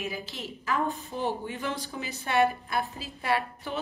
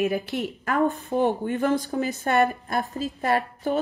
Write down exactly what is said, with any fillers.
aqui ao fogo e vamos começar a fritar todo